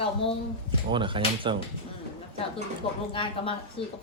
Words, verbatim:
เก้าโมงโอ้น่ะขยันเจ้าเจ้าตื่นกบโรงงานก็มาซื้อกับ